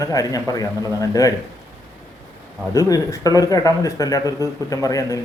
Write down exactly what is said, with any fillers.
കാര്യം ഞാൻ പറയാമെന്നുള്ളതാണ് എൻ്റെ കാര്യം. അത് ഇഷ്ടമുള്ളവർക്ക് കേട്ടാൽ മതി, ഇഷ്ടമില്ലാത്തവർക്ക് കുറ്റം പറയാൻ എന്തെങ്കിലും